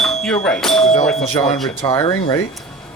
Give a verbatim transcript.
You're right. It was With worth Elton a John fortune. retiring, right?